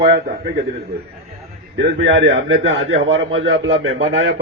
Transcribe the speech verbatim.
હતા કઈ ગયા દિનેશભાઈ દિનેશભાઈ યાર અમને ત્યાં આજે હવારમાં જ પેલા મહેમાન આવ્યા